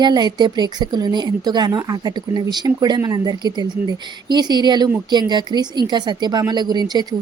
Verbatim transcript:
Serial అయితే ప్రేక్షకులను ఎంతగానో ఆకట్టుకున్న విషయం కూడా మనందరికీ తెలిసిందే. ఈ సీరియల్ ముఖ్యంగా క్రిష్ ఇంకా సత్యభామల గురించే చూ